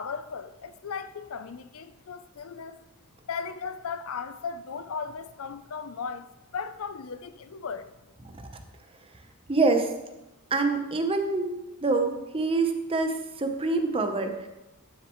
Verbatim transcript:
Powerful. It's like he communicates through stillness, telling us that answers don't always come from noise, but from looking inward. Yes, and even though he is the supreme power,